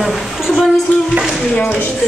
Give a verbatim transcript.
Чтобы они с ним я считаю.